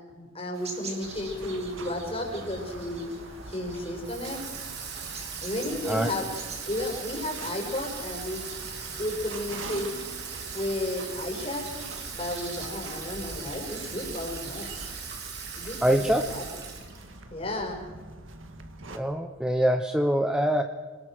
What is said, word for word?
and we communicate through WhatsApp because he insists on it. Even if we right. have, even we have iPhone and we, we communicate with iChat, but we don't have, I don't know, life is good, but we don't. iChat? Yeah. Okay, yeah. So, uh,